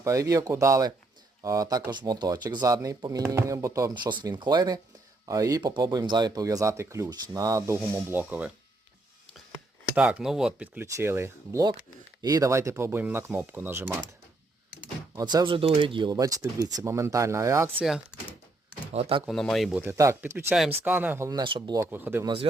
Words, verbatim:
перевірку дали. Також моточок задній поміняний, бо то щось він клине. І попробуємо зараз прив'язати ключ на другому блокові. Так, ну от, підключили блок. І давайте пробуємо на кнопку нажимати. Оце вже друге діло. Бачите, дивіться, моментальна реакція. Отак воно має бути. Так, підключаємо сканер. Головне, щоб блок виходив на зв'язок.